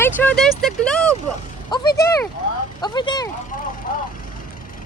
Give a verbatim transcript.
Rachel, there's the globe! Over there! Over there!